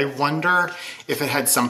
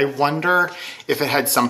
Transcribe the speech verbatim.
I wonder if it had something